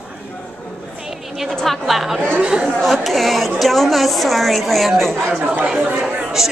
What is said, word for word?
Say your name. You have to talk loud. Okay, Delma Sorry Randall.